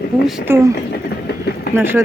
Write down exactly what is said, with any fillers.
Пусто. Наша